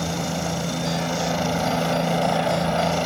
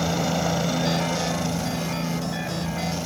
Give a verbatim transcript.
(no speech)